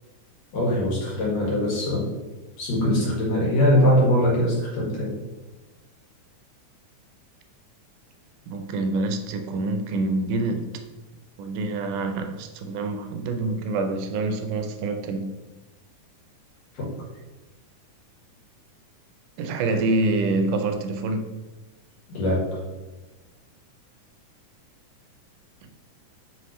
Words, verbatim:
والله هو استخدامها ده بس، بس ممكن استخدمها يعني بعد مرة كده استخدام تاني. ممكن بلاستيك وممكن جلد، وليها استخدام محدد، وممكن بعد استخدام نستخدمها استخدامات تانية. فكر. الحاجة دي كفر تليفون؟ لا.